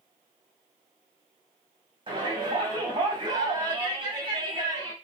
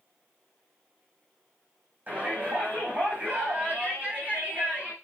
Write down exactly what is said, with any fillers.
(no speech)